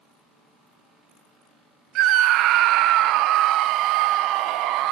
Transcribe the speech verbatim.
(no speech)